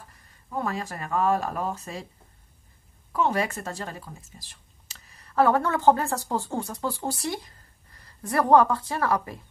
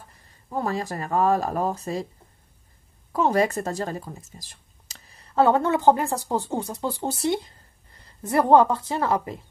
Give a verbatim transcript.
En manière générale, alors c'est convexe, c'est-à-dire elle est convexe, bien sûr. Alors maintenant, le problème, ça se pose où? Ça se pose aussi, zéro appartient à A P.